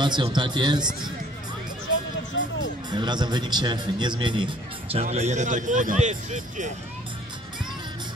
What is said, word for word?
Tak jest. Tym razem wynik się nie zmieni. Ciągle jeden do jednego.